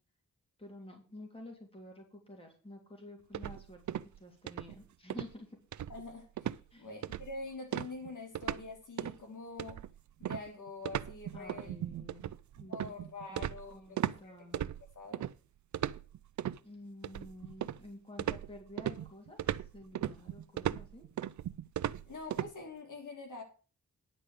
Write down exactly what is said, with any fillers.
Pero no, nunca los he podido recuperar. No he corrido con la suerte que tú has tenido. Ajá. Bueno, pero ¿y no tienes ninguna historia así como de algo así A re ver, o raro, lo que sea que te haya pasado? mm, en cuanto a pérdida de cosas, celular o cosas así. No, pues en, en general.